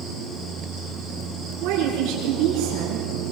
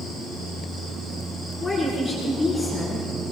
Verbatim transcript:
Where do you think she can be, sir?